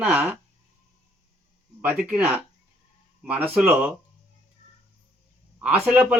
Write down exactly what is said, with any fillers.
బతికిన మనసులో ఆశల